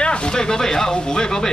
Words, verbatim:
五倍高倍啊，五倍高倍。